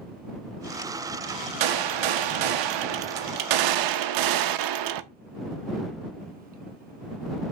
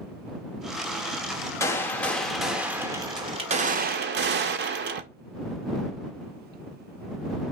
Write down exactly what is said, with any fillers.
(no speech)